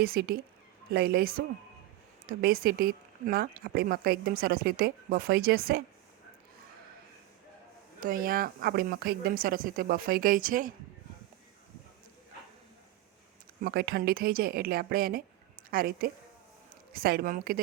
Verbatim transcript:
બે સીટી લઈ લઈશું. તો બે સીટીમાં આપણી મકાઈ એકદમ સરસ રીતે બફાઈ જશે. તો અહીંયા આપણી મકાઈ એકદમ સરસ રીતે બફાઈ ગઈ છે. મકાઈ ઠંડી થઈ જાય એટલે આપણે એને આ રીતે સાઈડમાં મૂકી દઈએ.